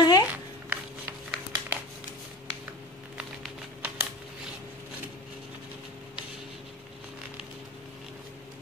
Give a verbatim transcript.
है।